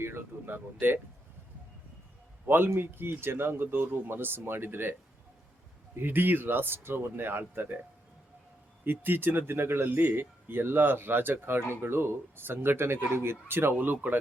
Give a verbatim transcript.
ಹೇಳೋದು ನಾನು ಒಂದೇ, ವಾಲ್ಮೀಕಿ ಜನಾಂಗದವರು ಮನಸ್ಸು ಮಾಡಿದ್ರೆ ಇಡೀ ರಾಷ್ಟ್ರವನ್ನೇ ಆಳ್ತಾರೆ. ಇತ್ತೀಚಿನ ದಿನಗಳಲ್ಲಿ ಎಲ್ಲ ರಾಜಕಾರಣಿಗಳು ಸಂಘಟನೆ ಕಡೆಗೂ ಹೆಚ್ಚಿನ ಒಲವು ಕೊಡ